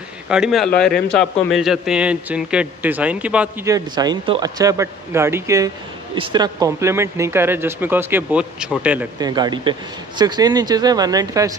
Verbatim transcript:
गाड़ी में alloy RIMS आपको मिल जाते हैं, जिनके डिज़ाइन की बात कीजिए डिज़ाइन तो अच्छा है, बट गाड़ी के इस तरह कॉम्प्लीमेंट नहीं कर रहे जस्ट बिकॉज के बहुत छोटे लगते हैं गाड़ी पे। सिक्सटीन इंचज़ है, वन नाइन्टी फाइव